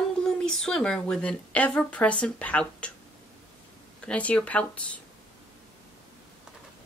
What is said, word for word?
gloomy swimmer with an ever-present pout. Can I see your pouts?